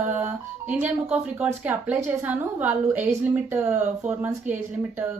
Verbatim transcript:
Indian book of రికార్డ్స్కి apply చేశాను. వాళ్ళు age limit four మంత్స్కి ఏజ్ లిమిట్